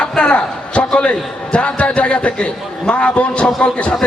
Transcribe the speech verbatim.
আপনারা সকলেই যার যার জায়গা থেকে মা বোন সকলকে সাথে